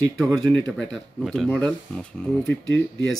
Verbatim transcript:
টিকটকের জন্য এটা বেটার নতুন মডেল টু ফিফটি ডিএস